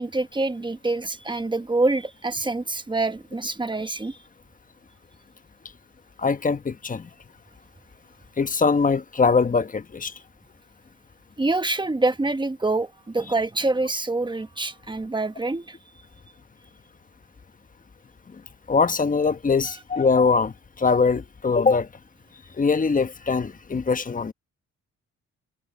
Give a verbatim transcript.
Intricate details and the gold accents were mesmerizing. I can picture it. It's on my travel bucket list. You should definitely go. The culture is so rich and vibrant. What's another place you have uh, traveled to that really left an impression on you?